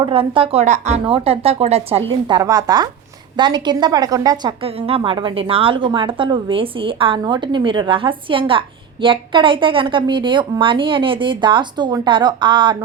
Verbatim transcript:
Powder అంతా కూడా ఆ నోట్ అంతా కూడా చల్లిన తర్వాత దాన్ని కింద పడకుండా చక్కగా మడవండి. నాలుగు మడతలు వేసి ఆ నోటిని మీరు రహస్యంగా ఎక్కడైతే కనుక మీరు మనీ అనేది దాస్తూ ఉంటారో ఆ